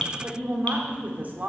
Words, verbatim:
but you will not complete this law